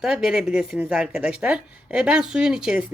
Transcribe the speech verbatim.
da verebilirsiniz arkadaşlar. E, ben suyun içerisine